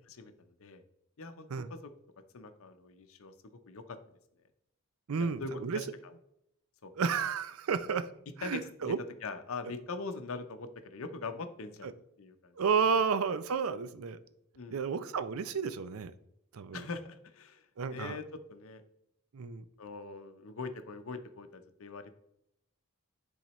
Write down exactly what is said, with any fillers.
始めたので、いや、ほんと家うん。族とか妻からの印象すごく良かったですね。「え、どうん、ういうこと？」じゃ嬉しい。そう。いっかげつって言ったお時は、ああ、三日坊主になると思ったけど、よく頑張ってんじゃんっていう感じで。ああ、そうなんですね。いや、うん。奥さんも嬉しいでしょうね、多分。なんかね、ちょっとね、うん。そう、動いてこい動いてこいとはずっと言われ